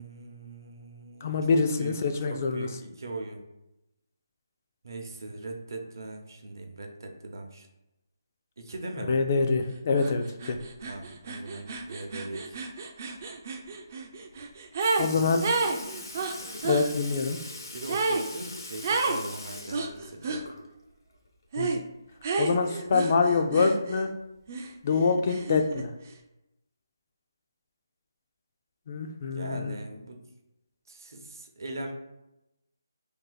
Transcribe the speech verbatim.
Ama Çok birisini büyük, seçmek çok büyük zorundasın. iki oyun. Neyse, Red Dead Redemption'dayım. Red Dead Redemption. iki değil mi? R D R. Evet evet iki. Tamam, o zaman R D R iki. O zaman evet dinliyorum. Bir otursun, seçiyorum. Hemen ileride seçelim. O zaman Super Mario World mü? The Walking Dead mi? Yani bu siz elem